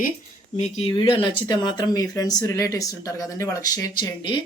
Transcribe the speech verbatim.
మీకు ఈ వీడియో నచ్చితే మాత్రం మీ ఫ్రెండ్స్ రిలేటివ్స్ ఉంటారు కదండి, వాళ్ళకి షేర్ చేయండి.